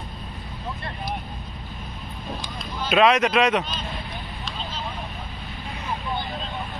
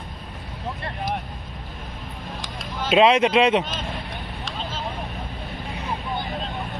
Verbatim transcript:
Try the, try the.